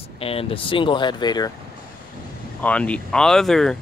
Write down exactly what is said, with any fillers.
and a single head Vader on the other